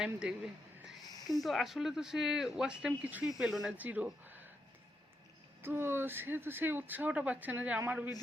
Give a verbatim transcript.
Time দেখবে, কিন্তু আসলে তো সে ওয়াচ টাইম কিছুই পেলো না, জিরো। তো সে তো সেই উৎসাহটা পাচ্ছে না যে আমার ভিডিও